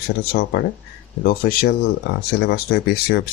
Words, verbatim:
সেটা চাও পারে কিন্তু অফিসিয়াল সিলেবাসটো এপিএসসি